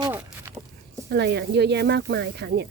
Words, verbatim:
อะไรอะเยอะแยะมากมายค่ะเนี่ย